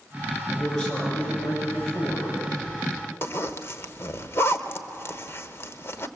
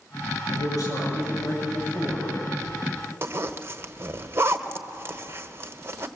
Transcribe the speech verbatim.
Looks like you've played before.